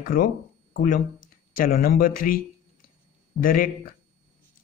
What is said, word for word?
Micro coulomb. ચાલો number three, દરેક